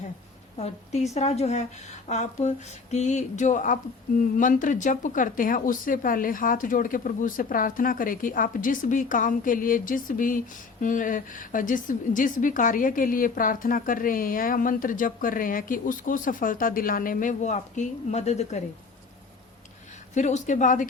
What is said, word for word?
है। और तीसरा जो है आप कि जो आप मंत्र जप करते हैं उससे पहले हाथ जोड़ के प्रभु से प्रार्थना करें कि आप जिस भी काम के लिए, जिस भी जिस जिस भी कार्य के लिए प्रार्थना कर रहे हैं या मंत्र जप कर रहे हैं कि उसको सफलता दिलाने में वो आपकी मदद करे। फिर उसके बाद